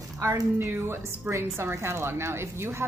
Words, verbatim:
our new spring summer catalog. Now, if you have